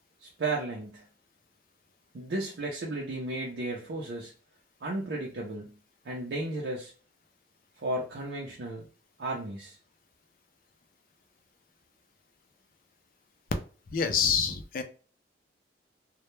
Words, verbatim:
spare length. This flexibility made their forces unpredictable and dangerous for conventional armies. Yes,